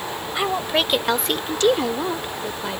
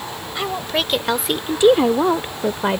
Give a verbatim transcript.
I won't break it, Elsie. Indeed I won't, replied